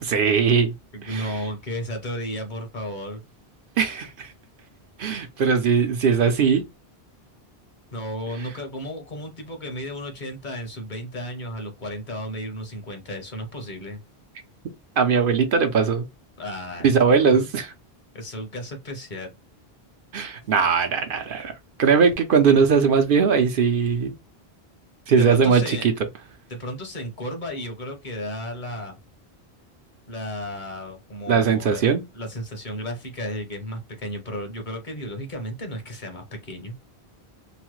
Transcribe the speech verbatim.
Sí, No, que sea otro día, por favor. pero si, si es así, No, nunca, ¿cómo, cómo un tipo que mide uno ochenta en sus veinte años a los cuarenta va a medir uno cincuenta? Eso no es posible. a mi abuelita le pasó. Ah, Mis abuelos. es un caso especial. No, no, no, no, no. Créeme que cuando uno se hace más viejo, ahí sí, sí De se hace pronto más se, chiquito. de pronto se encorva y yo creo que da la, la, La como eh, sensación. la sensación gráfica de que es más pequeño, pero yo creo que biológicamente no es que sea más pequeño.